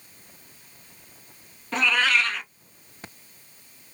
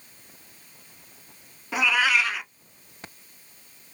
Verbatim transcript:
(no speech)